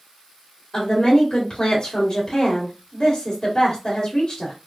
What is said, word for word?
Of the many good plants from Japan, this is the best that has reached us.